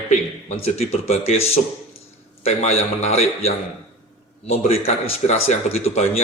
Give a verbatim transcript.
menjadi berbagai sub tema yang menarik, yang memberikan inspirasi yang begitu banyak.